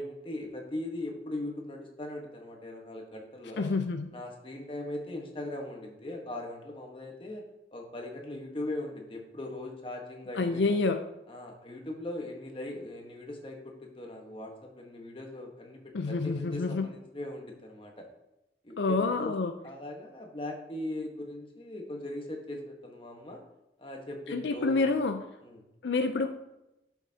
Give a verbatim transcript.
ఏంటి ప్రతీదీ ఎప్పుడు యూట్యూబ్ నడుస్తానే ఉంటదనమాట ఇరవై నాలుగు గంటల్లో. నా స్క్రీన్ టైమ్ అయితే ఇన్‌స్టాగ్రామ్ ఉండిద్ది. ఒక ఆరు గంటలు మామూలుగైతే ఒక పది గంటలు యూట్యూబే ఉండిద్ది. ఎప్పుడు రోజు ఛార్జింగ్ అయిపోయినా అయ్యయ్యో! ఆ! యూట్యూబ్‌లో ఎన్ని లైక్ ఎన్ని వీడియోస్ లైక్ కొట్టిద్దో నాకు వాట్సాప్‌లో ఎన్ని వీడియోస్ అన్ని పెట్టి అన్ని వీడియోస్ సంబంధించినవే ఉండిద్దనమాట. ఎ ఎప్పుడు ఓహ్! అలాగా బ్లాక్ టీ గురించి కొంచెం రీసెర్చ్ చేసినట్టుంది మా అమ్మ. ఆహ్, అంటే చెప్పింది ఇప్పుడు రోజు మీరు, హ్మ్. మీరిప్పుడు